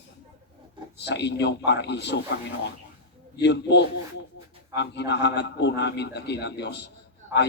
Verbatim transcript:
sa inyong paraiso, Panginoon. Yun po ang hinahangad po namin, dakilang Diyos.